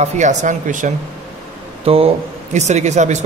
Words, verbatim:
काफ़ी आसान क्वेश्चन। तो इस तरीके से आप इसको